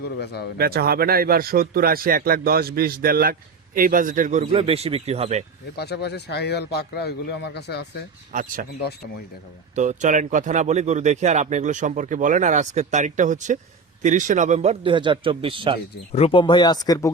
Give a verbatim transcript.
গরু বেচা হবে না, বেচা হবে না। এবার সত্তর আশি এক লাখ দশ বিশ দেড় লাখ এই বাজেটের গরুগুলো বেশি বিক্রি হবে। এর পাশাপাশি শাহিওয়াল পাকড়া ওইগুলো আমার কাছে আছে। আচ্ছা, এখন দশটা মহিষ দেখাবো। তো চলেন কথা না বলি, গরু দেখি আর আপনি এগুলো সম্পর্কে বলেন। আর আজকের তারিখটা হচ্ছে তিরিশে নভেম্বর দুই হাজার চব্বিশ সাল। রূপম ভাই, আজকের